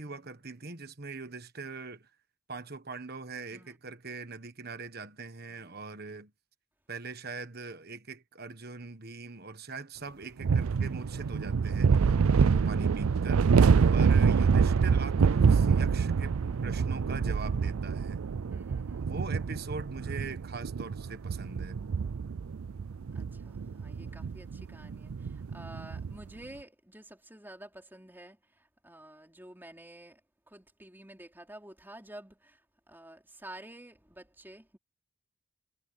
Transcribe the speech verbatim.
हुआ करती थी जिसमें युधिष्ठिर, पांचों पांडव हैं, एक एक हाँ करके नदी किनारे जाते हैं। और पहले शायद एक एक अर्जुन, भीम और शायद सब एक एक करके मूर्छित हो जाते हैं वो पानी पीकर। पर युधिष्ठिर आकर उस यक्ष के प्रश्नों का जवाब देता है। वो एपिसोड मुझे खास तौर से पसंद है। अच्छा, हाँ ये काफ़ी अच्छी कहानी है। अ, मुझे जो सबसे ज़्यादा पसंद है, अ, जो मैंने खुद टीवी में देखा था, वो था जब अ, सारे बच्चे